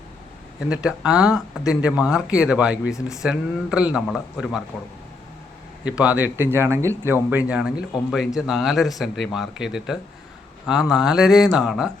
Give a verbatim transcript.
എന്നിട്ട് ആ അതിൻ്റെ മാർക്ക് ചെയ്ത ബാഗ് പീസിന് സെൻട്രൽ നമ്മൾ ഒരു മാർക്ക് കൊടുക്കും. ഇപ്പോൾ അത് എട്ട് ഇഞ്ചാണെങ്കിൽ ഇല്ല ഒമ്പത് ഇഞ്ചാണെങ്കിൽ ഒമ്പത് ഇഞ്ച് നാലര സെൻറ്ററിൽ മാർക്ക് ചെയ്തിട്ട് ആ നാലരയിൽ നിന്നാണ്